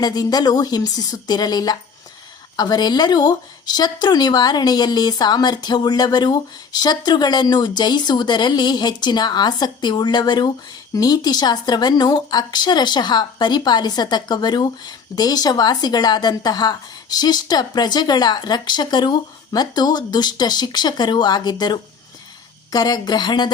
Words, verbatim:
ದಿಂದಲೂ ಹಿಂಸಿಸುತ್ತಿರಲಿಲ್ಲ. ಅವರೆಲ್ಲರೂ ಶತ್ರು ನಿವಾರಣೆಯಲ್ಲಿ ಸಾಮರ್ಥ್ಯವುಳ್ಳವರು, ಶತ್ರುಗಳನ್ನು ಜಯಿಸುವುದರಲ್ಲಿ ಹೆಚ್ಚಿನ ಆಸಕ್ತಿ ಉಳ್ಳವರು, ನೀತಿಶಾಸ್ತ್ರವನ್ನು ಅಕ್ಷರಶಃ ಪರಿಪಾಲಿಸತಕ್ಕವರು, ದೇಶವಾಸಿಗಳಾದಂತಹ ಶಿಷ್ಟ ಪ್ರಜೆಗಳ ರಕ್ಷಕರು ಮತ್ತು ದುಷ್ಟ ಶಿಕ್ಷಕರೂ ಆಗಿದ್ದರು. ಕರಗ್ರಹಣದ